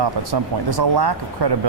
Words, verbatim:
At some point, there's a lack of credibility.